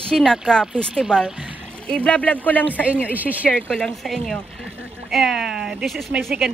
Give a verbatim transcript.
Sinaka Festival. I-vlog ko lang sa inyo, i-share ko lang sa inyo. Uh, this is my second